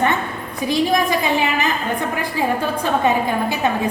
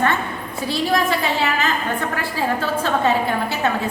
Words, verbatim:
ಶ್ರೀನಿವಾಸ ಕಲ್ಯಾಣ ರಸಪ್ರಶ್ನೆ ರಥೋತ್ಸವ ಕಾರ್ಯಕ್ರಮಕ್ಕೆ ತಮಗೆ